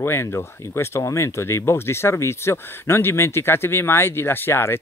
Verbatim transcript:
in questo momento dei box di servizio, non dimenticatevi mai di lasciare